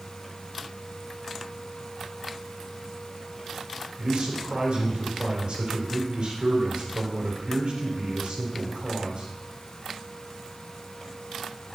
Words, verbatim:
It is surprising to find such a big disturbance from what appears to be a simple cause.